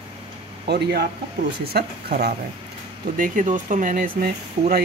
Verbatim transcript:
और ये आपका प्रोसेसर ख़राब है। तो देखिए दोस्तों, मैंने इसमें पूरा